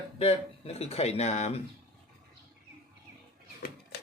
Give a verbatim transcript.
นี่คือไข่น้ำ